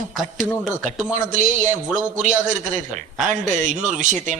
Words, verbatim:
கட்டணும்ன்றது கட்டுமானத்திலேயே ஏன் இவ்வளவு குறியாக இருக்கிறீர்கள்? அண்ட் இன்னொரு விஷயத்தையும்